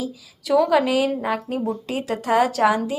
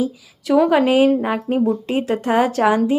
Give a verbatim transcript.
चोंच અને નાકની બુટ્ટી તથા ચાંદી